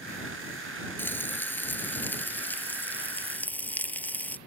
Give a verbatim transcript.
(no speech)